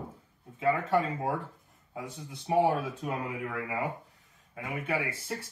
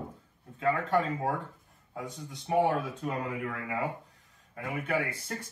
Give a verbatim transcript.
We've got our cutting board. Uh, this is the smaller of the two I'm going to do right now. And then we've got a six